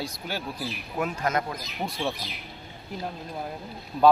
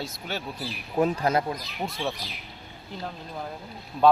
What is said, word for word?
স্কুলের প্রতিনিধি। কোন থানা পড়ছে? পুরসুরা থানা। কি নাম যিনি মারা গেছেন?